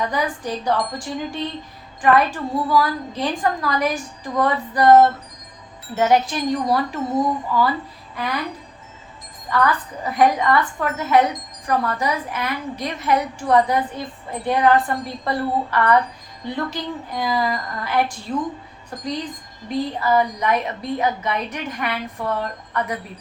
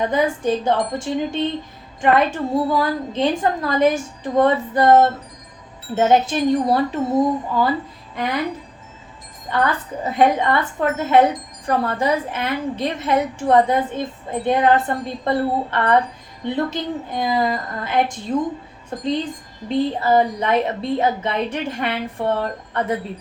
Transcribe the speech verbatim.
Others take the opportunity, try to move on, gain some knowledge towards the direction you want to move on, and ask help, ask for the help from others and give help to others if there are some people who are looking uh, at you. So please be a li- be a guided hand for other people.